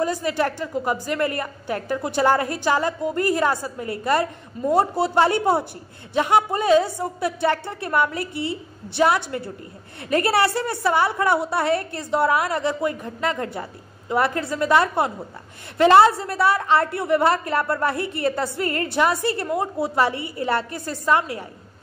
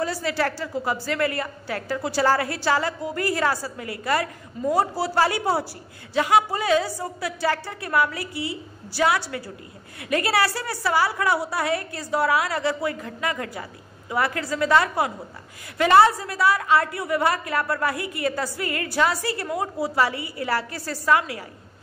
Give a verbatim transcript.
Police ने tractor को कब्जे में लिया। ट्रैक्टर को चला रहे चालक को भी हिरासत में लेकर मोट कोतवाली पहुंची, जहां पुलिस उक्त ट्रैक्टर के मामले की जांच में जुटी है। लेकिन ऐसे में सवाल खड़ा होता है कि इस दौरान अगर कोई घटना घट जाती तो आखिर जिम्मेदार कौन होता। फिलहाल जिम्मेदार आरटीओ विभाग की लापरवाही की यह तस्वीर झांसी के मोट कोतवाली इलाके से सामने आई है।